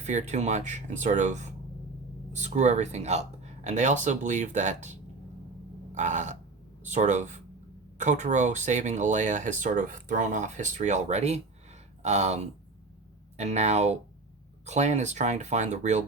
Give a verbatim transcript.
fear too much and sort of screw everything up. And they also believe that uh, sort of Kotaro saving Alea has sort of thrown off history already. Um, and now Clan is trying to find the real